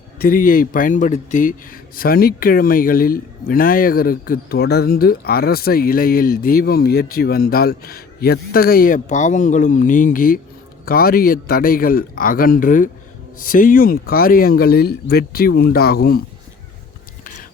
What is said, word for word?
திரியை பயன்படுத்தி சனிக்கிழமைகளில் விநாயகருக்கு தொடர்ந்து அரச இலையில் தீபம் ஏற்றி வந்தால் எத்தகைய பாவங்களும் நீங்கி காரிய தடைகள் அகன்று செய்யும் காரியங்களில் வெற்றி உண்டாகும்.